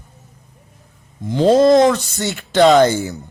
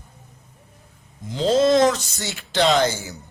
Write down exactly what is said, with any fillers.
More sick time.